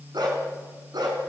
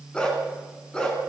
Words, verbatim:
(no speech)